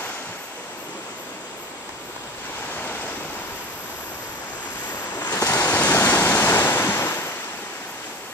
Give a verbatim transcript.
(no speech)